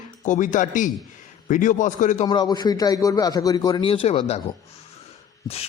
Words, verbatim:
কবিতাটি। Video pause করে তোমরা অবশ্যই ট্রাই করবে, আশা করি করে নিয়েছো। এবার দেখো,